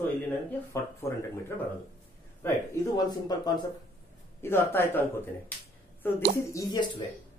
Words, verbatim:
So ಇಲ್ಲಿ ನನಗೆ four hundred metre ಬರೋದು. ರೈಟ್, ಇದು ಒಂದು ಸಿಂಪಲ್ ಕಾನ್ಸೆಪ್ಟ್. ಇದು ಅರ್ಥ ಆಯ್ತು ಅನ್ಕೋತೀನಿ. So this is easiest way.